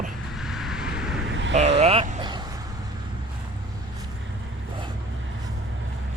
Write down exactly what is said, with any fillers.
All right.